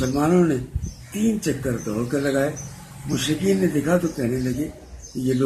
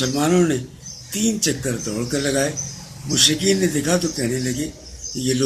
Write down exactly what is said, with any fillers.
मुसलमानों ने तीन चक्कर दौड़ कर लगाए। मुशरिकीन ने देखा तो कहने लगे ये लोग